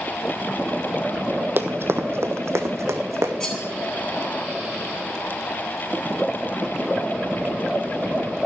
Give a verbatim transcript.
(no speech)